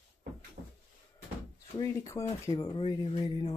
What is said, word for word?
It's really quirky but really, really nice.